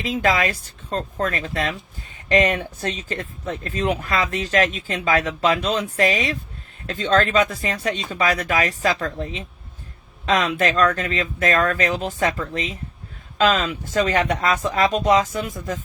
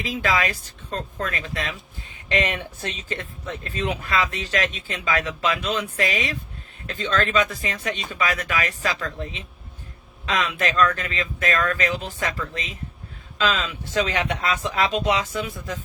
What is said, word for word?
dies to co coordinate with them. And so you can, if, like, if you don't have these yet, you can buy the bundle and save. If you already bought the stamp set, you can buy the dies separately. Um, they are going to be, they are available separately. Um, so we have the Apple Blossoms, the